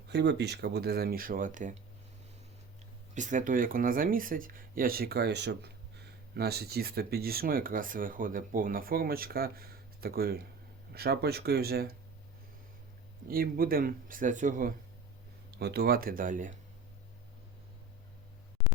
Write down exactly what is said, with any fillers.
хлібопічка буде замішувати. Після того, як вона замісить, я чекаю, щоб наше тісто підійшло, якраз виходить повна формочка з такою шапочкою вже. І будемо після цього готувати далі.